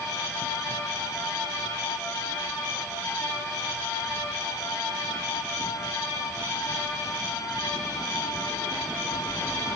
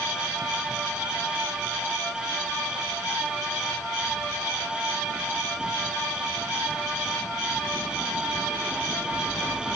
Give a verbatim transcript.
(no speech)